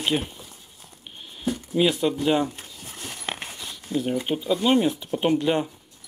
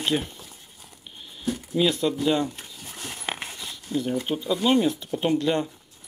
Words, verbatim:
место для, не знаю, вот тут одно место, потом для